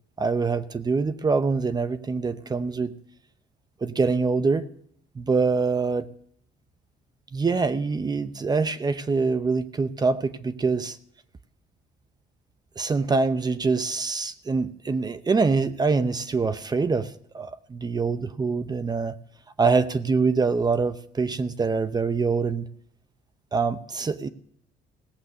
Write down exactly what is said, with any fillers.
I will have to deal with the problems and everything that comes with with getting older. But yeah, i- it's act- actually a really cool topic because sometimes you just and and, and I, I am still afraid of uh, the oldhood, and uh, I have to deal with a lot of patients that are very old, and um, so it,